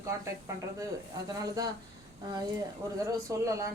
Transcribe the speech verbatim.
Contact பண்ணுறது. அதனால தான் ஒரு தடவை சொல்லலாம்.